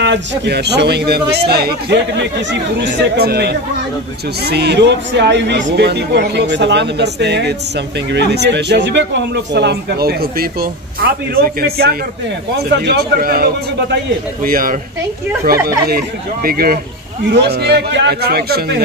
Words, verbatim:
आज showing them the snake. Date में किसी पुरुष से कम नहीं. To see यूरोप से आई हुई इस बेटी को हम लोग सलाम करते हैं. It's something really special. जज्बे को हम लोग सलाम करते हैं. Local people. आप यूरोप में क्या करते हैं? कौन सा जॉब करते हैं? लोगों को बताइए. We are probably bigger uh, attraction.